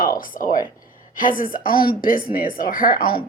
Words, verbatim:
boss or has his own business or her own